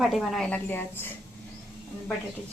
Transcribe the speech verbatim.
पाटे बनवायला लागले आज बटाट्याची